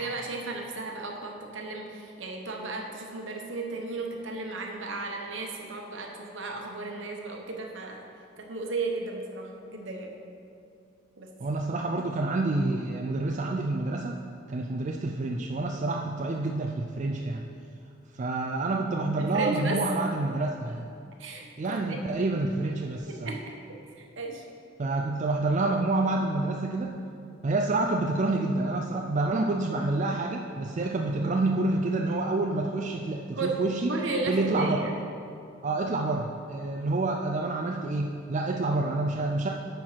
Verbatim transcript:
بقى شايفه نفسها بقى وتقعد تتكلم، يعني تقعد بقى تشوف المدرسين التانيين وتتكلم معاهم بقى على الناس، وتقعد بقى تشوف بقى اخبار الناس بقى وكده، فكانت مؤذيه جدا بصراحه جدا يعني. بس هو انا الصراحه برضو كان عندي مدرسه عندي في المدرسه، كانت مدرسه الفرنش، وانا الصراحه كنت ضعيف جدا في الفرنش يعني. فانا كنت بحضر لها الفرنش بس. مجموعه بعد المدرسه يعني، يعني اوكي. تقريبا الفرنش بس. ماشي. فكنت بحضر لها مجموعه بعد المدرسه كده. فهي الصراحه كانت بتكرهني جدا، انا الصراحه بامانه ما كنتش بعمل لها حاجه، بس هي كانت بتكرهني كره كده، ان هو اول ما تخش تلا- تشوف كره وشي كره لله تقول لي في اطلع الله بره. يعني. اه اطلع بره، آه، اللي هو ده انا عملت ايه، لا اطلع بره، انا مش ه- مش ه-